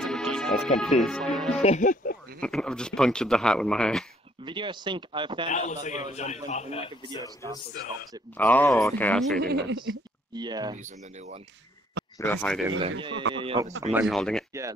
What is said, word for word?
That's confused. I've just punctured the hat with my hair. Video sync, I found that looks like a giant top hat. Like a video so stops it. Oh, okay, I see it. Yeah. I'm using the new one. I'm gonna hide it in there. Yeah, yeah, yeah, yeah. Oh, I'm not even holding it. Yeah.